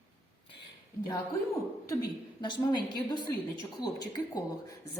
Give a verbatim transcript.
Дякуємо тобі, наш маленький дослідничок, хлопчик-еколог, за